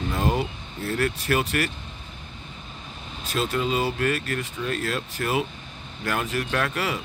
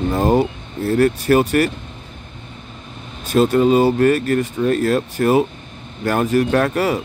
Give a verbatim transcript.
No, get it, tilt it. Tilt it a little bit, get it straight, yep, tilt. Now just back up.